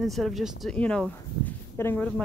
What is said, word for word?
instead of just, you know, getting rid of my